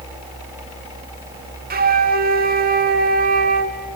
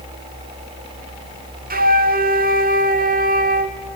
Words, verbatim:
(no speech)